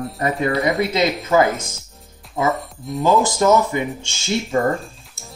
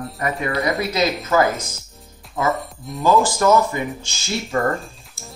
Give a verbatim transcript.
at their everyday price are most often cheaper